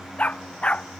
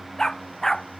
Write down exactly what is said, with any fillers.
(no speech)